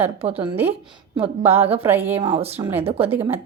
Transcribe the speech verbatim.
సరిపోతుంది. బాగా ఫ్రై ఏం అవసరం లేదు, కొద్దిగా మెత్త